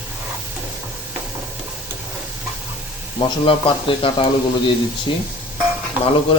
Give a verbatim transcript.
মশলা পাত্রে কাটা আলুগুলো দিয়ে দিচ্ছি, ভালো করে